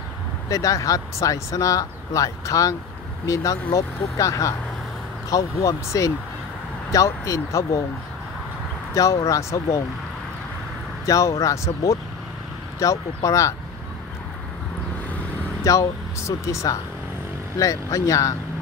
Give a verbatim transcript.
และได้รับไสชนะหลายครั้งมีนักรบผู้กล้าหาญเข้าร่วมเส้นเจ้าอินทวงศ์เจ้าราชวงศ์เจ้าราชบุตรเจ้าอุปราชเจ้าสุทธิสาและพญา